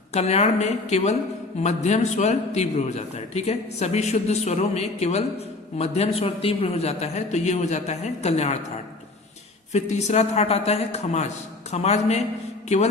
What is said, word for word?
कल्याण में केवल मध्यम स्वर तीव्र हो जाता है, ठीक है। सभी शुद्ध स्वरों में केवल मध्यम स्वर तीव्र हो जाता है, तो ये हो जाता है कल्याण थाट। फिर तीसरा थाट आता है खमाज। खमाज में केवल